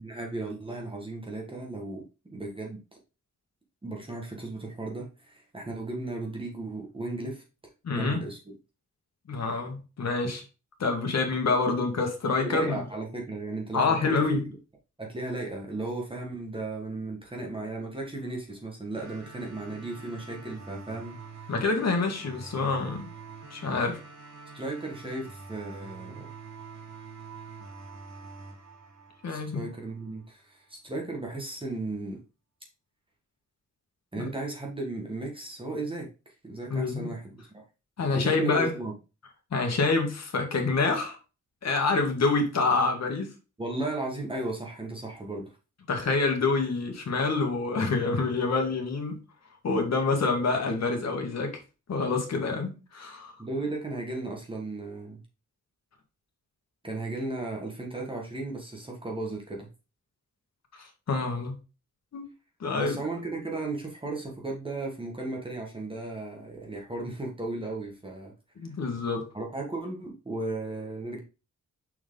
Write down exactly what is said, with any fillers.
لا أبي والله العظيم ثلاثة لو بجد برشلونة عرفت تظبط الحوار ده. احنا لو جبنا رودريجو وينج ليفت يا نهار امم اسود. اه ماشي. طب شايف مين بقى برضه كسترايكر؟ ولايقة على فكرة، يعني انت لو اه حلو فكرت قوي. فيه هتلاقيها لايقة، اللي هو فاهم ده من- متخانق مع، يعني ما قلتلكش فينيسيوس مثلا، لا ده متخانق مع نادي وفي مشاكل ففاهم. ما كده كده هيمشي، بس هو مش عارف. سترايكر شايف آه، شايف سترايكر مين؟ سترايكر بحس ان يعني انت عايز حد م- ميكس، هو ايزاك ايزاك احسن واحد بصراحة. انا ايزاك شايف من غير بقى، اصابة. انا شايف كجناح، آه، عارف دوي بتاع باريس؟ والله العظيم ايوه صح، انت صح برضه. تخيل دوي شمال ويامال يمين، وقدام مثلا بقى الفاريز او ايزاك، خلاص كده يعني. دوي ده كان هيجي لنا اصلا، آه، كان هيجي لنا ألفين وتلاتة وعشرين بس الصفقة باظت كده. اه والله. بس طيب. عموما كده كده نشوف حوار الصفقات ده في مكالمة تانية عشان ده يعني حوار طويل قوي، فهروح بالظبط. اكل ونرجع.